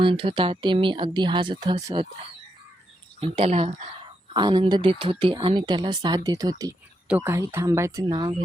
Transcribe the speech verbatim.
म्हणत होता ते मी अगदी हसत हसत त्याला आनंद देत होते आणि त्याला साथ देत होती. तो काही थांबायचं नाव घेत